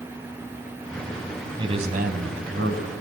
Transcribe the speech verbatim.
It is then, the group